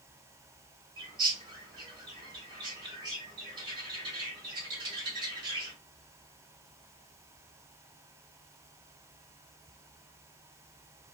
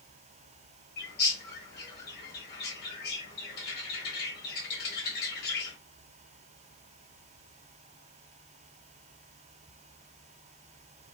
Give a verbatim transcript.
(no speech)